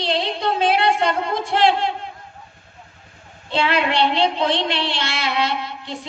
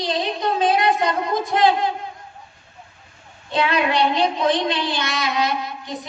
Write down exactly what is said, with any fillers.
यही तो मेरा सब कुछ है। यहाँ रहने कोई नहीं आया है, किसी